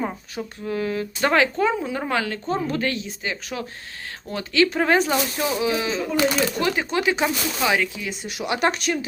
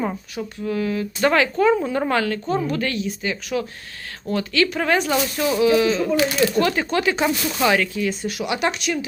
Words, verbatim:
щоб давай корм, нормальний корм, mm. буде їсти, якщо от і привезла ось о, коти, котикам сухарики, якщо що. А так чим ти